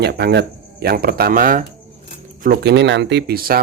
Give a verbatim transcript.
banyak banget. Yang pertama, vlog ini nanti bisa